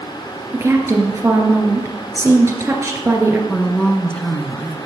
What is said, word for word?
The captain, for a moment, seemed touched by the... For a long time, I've